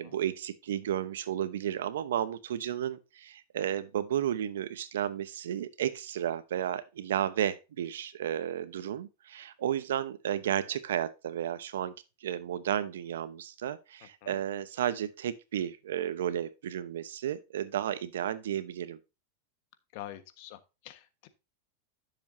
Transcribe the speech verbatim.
bu eksikliği görmüş olabilir ama Mahmut Hoca'nın, eee, baba rolünü üstlenmesi ekstra veya ilave bir, eee, durum. O yüzden, eee, gerçek hayatta veya şu anki, eee, modern dünyamızda, Hı hı. eee, sadece tek bir, eee, role bürünmesi, eee, daha ideal diyebilirim. Gayet güzel.